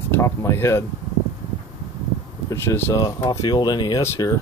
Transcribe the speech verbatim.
top of my head, which is uh, off the old N E S here.